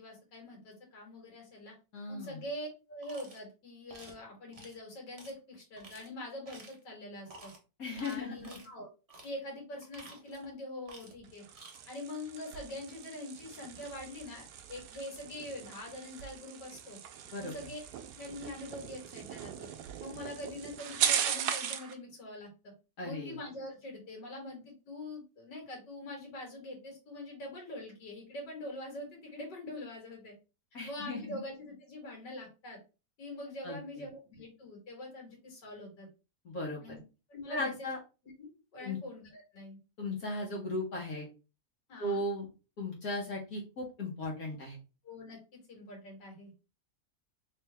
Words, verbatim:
किंवा असं काही महत्त्वाचं काम वगैरे असेल ना, मग हां, हां. सगळे हे होतात, की अ, आपण इकडे जाऊ. सगळ्यांचं एक फिक्स ठरतं आणि माझं भलतंच चाललेलं असतं. आणि हो, ती एखादी पर्सन असते तिला म्हणते, "हो, हो, ठीक आहे." आणि मग सगळ्यांची जर ह्यांची संख्या वाढली ना, एक हे सगळे दहा जणांचा ग्रुप असतो. तर बरोबर. सगळे एकट्याने आम्ही दोघी एक साईडला जातो. मग मला कधी ना कधी तिला काढून त्यांच्यामध्ये मिक्स व्हावं लागतं. मग ती अरे! माझ्यावर चिडते. मला म्हणते, "तू नाही का, तू माझी बाजू घेतेस, तू म्हणजे डबल ढोलकी आहे. इकडे पण ढोल वाजवते, तिकडे पण ढोल वाजवते." मग आम्ही दोघांची तिथे जी भांडणं लागतात, ती मग जेव्हा आम्ही अगदी. जेव्हा भेटू, तेव्हाच आमची ती सॉल्व्ह होतात. बरोबर. म्हणजे ती पण मला पण मेसेज आता करत नाही पण तुम फोन करत नाही. तुमचा हा जो ग्रुप आहे, हां. तो तुमच्यासाठी खूप इम्पोर्टंट आहे. हो, नक्कीच इम्पोर्टंट आहे.